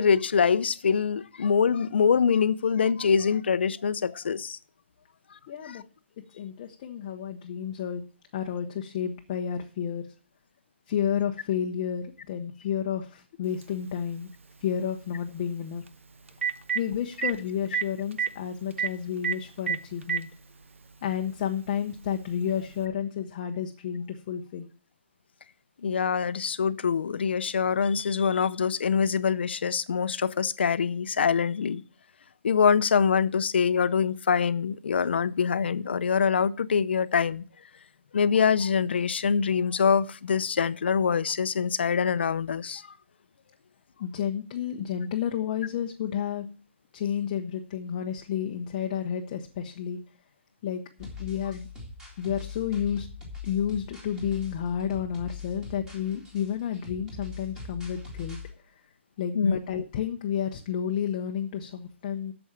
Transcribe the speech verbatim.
rich lives feel more more meaningful than chasing traditional success. Yeah, but it's interesting how our dreams all are also shaped by our fears. Fear of failure, then fear of wasting time, fear of not being enough. We wish for reassurance as much as we wish for achievement. And sometimes that reassurance is hardest dream to fulfill. Yeah, that is so true. Reassurance is one of those invisible wishes most of us carry silently. We want someone to say you're doing fine, you're not behind, or you're allowed to take your time. Maybe our generation dreams of these gentler voices inside and around us. Gentle, gentler voices would have changed everything, honestly, inside our heads, especially. Like, we have, we are so used used to being hard on ourselves that we even our dreams sometimes come with guilt. Like, but I think we are slowly learning to soften